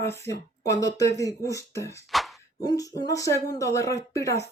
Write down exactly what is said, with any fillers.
respiración. Cuando te disgustes, un, unos segundos de respiración.